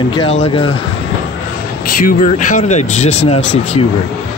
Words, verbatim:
And Gallagher, Cubert. How did I just not see Cubert?